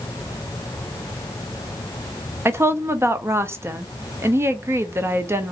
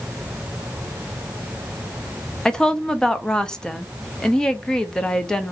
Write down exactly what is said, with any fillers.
I told him about Rasta, and he agreed that I had done